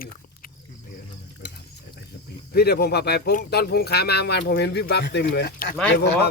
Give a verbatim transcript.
พี่เดี๋ยวผมพาไปผมตอนผมขามาวันผมเห็นวิบวับเต็มเลยไม่ผม